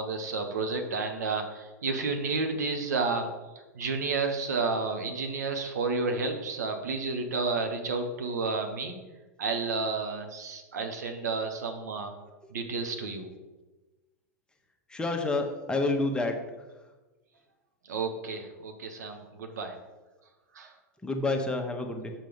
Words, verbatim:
this uh, project. And uh, if you need these uh, juniors uh, engineers for your helps, uh, please you reach, uh, reach out to uh, me. I'll uh, s- I'll send uh, some uh, details to you. Sure, sure, I will do that. Okay, okay, Sam. Goodbye. Goodbye, sir. Have a good day.